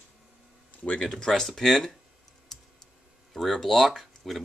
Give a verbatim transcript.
We're going to depress the pin, the rear block. We're going to